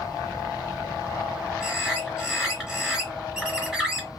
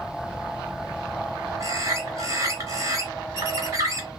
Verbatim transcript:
(no speech)